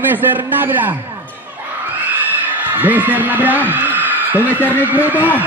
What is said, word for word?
Mister Nabila, Mister Nabila, Mister Nigruto.